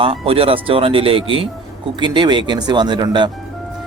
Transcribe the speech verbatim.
ഒരു റെസ്റ്റോറൻറ്റിലേക്ക് കുക്കിൻ്റെ വേക്കൻസി വന്നിട്ടുണ്ട്.